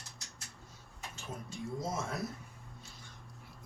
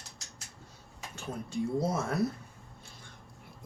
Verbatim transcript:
twenty-one,